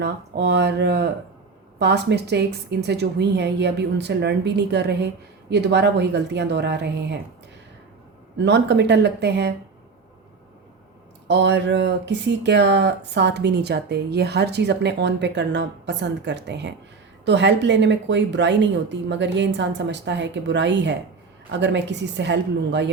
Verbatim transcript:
और past mistakes इनसे जो हुई हैं ये अभी उनसे लर्न भी नहीं कर रहे, ये दोबारा वही गलतियां दोहरा रहे हैं, नॉन कमिटल लगते हैं और किसी का साथ भी नहीं चाहते, ये हर चीज़ अपने ऑन पे करना पसंद करते हैं। तो हेल्प लेने में कोई बुराई नहीं होती, मगर ये इंसान समझता है कि बुराई है अगर मैं किसी से हेल्प लूँगा या